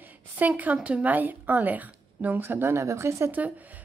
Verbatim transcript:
cinquante mailles en l'air. Donc ça donne à peu près cette